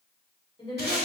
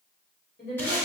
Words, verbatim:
In the middle